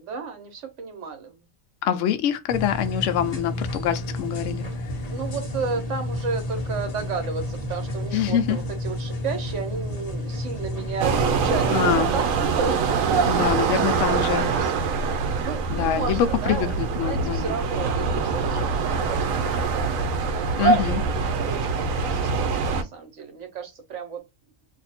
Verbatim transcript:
Да, они всё понимали. А вы их, когда они уже вам на португальском говорили? Ну вот, э, там уже только догадываться, потому что у них вот вот эти вот шипящие, они н сильно меняют звучание А. языка. Да, наверно, там уже Ну Да, ну, а либо что, да? попривыкнуть надо, Знаете, всё наверно. равно это не взаимно просто. Важно Мгм. очень, очень, очень, очень сестрица, на самом деле. Мне кажется, прям вот